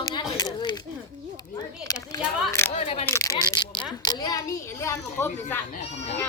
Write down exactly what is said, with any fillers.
งั้นเลยนี่จะเสียวะเออได้ป่ะดิเนี่ยนะเรื่องนี้เรื่องมันครบเลยจ้ะ